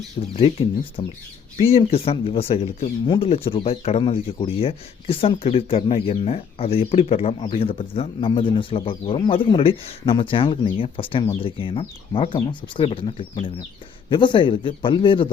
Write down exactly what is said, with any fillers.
இது breaking news Tamil. PM Kisan விவசாயிகளுக்கு மூன்று லட்சம் ரூபாய் கடன் அளிக்கக்கூடிய கிசான் கிரெடிட் கார்டுனா என்ன, அதை எப்படி பெறலாம் அப்படிங்கிறத பற்றி தான் நம்ம இந்த நியூஸில் பார்க்க போகிறோம். அதுக்கு முன்னாடி நம்ம சேனலுக்கு நீங்கள் ஃபஸ்ட் டைம் வந்திருக்கீங்கன்னா மறக்காமல் சப்ஸ்கிரைப் பட்டனை கிளிக் பண்ணிடுங்க. விவசாயிகளுக்கு பல்வேறு